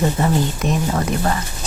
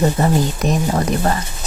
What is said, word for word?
gagamitin, o diba?